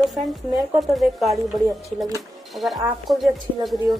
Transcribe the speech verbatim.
तो फ्रेंड्स मेरे को तो देख गाड़ी बड़ी अच्छी लगी। अगर आपको भी अच्छी लग रही हो